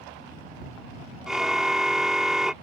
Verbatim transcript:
(no speech)